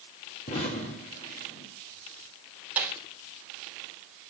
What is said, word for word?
(no speech)